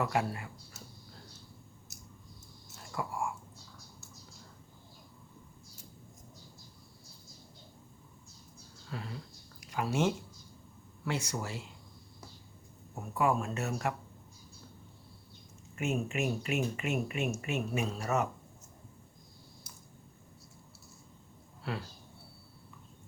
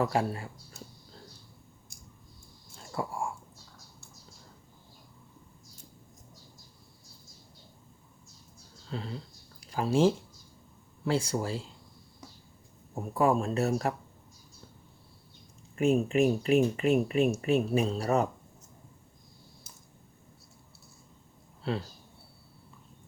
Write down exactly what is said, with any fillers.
เท่ากันนะครับก็ออกฝั่งนี้ไม่สวยผมก็เหมือนเดิมครับกลิ้งกลิ้งกลิ้งกลิ้งกลิ้งกลิ้งหนึ่งรอบอืม